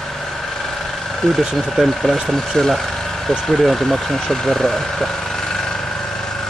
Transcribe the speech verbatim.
yhdessä näistä temppeleistä, mutta siellä tuossa videointi maksaa sen verran, että